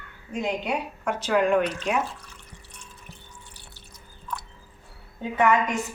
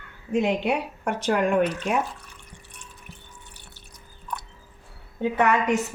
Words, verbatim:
ഇതിലേക്ക് കുറച്ച് വെള്ളം ഒഴിക്കുക. ഒരു കാൽ ടീസ്പൂൺ